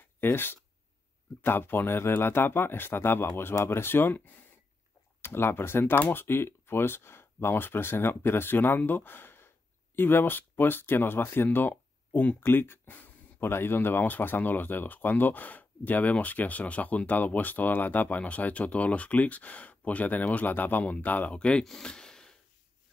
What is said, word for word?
es ponerle la tapa. Esta tapa pues va a presión, la presentamos y pues vamos presionando y vemos pues que nos va haciendo un clic por ahí donde vamos pasando los dedos. Cuando ya vemos que se nos ha juntado pues toda la tapa y nos ha hecho todos los clics, pues ya tenemos la tapa montada, ¿ok?